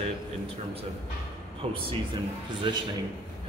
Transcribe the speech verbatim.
In terms of postseason positioning,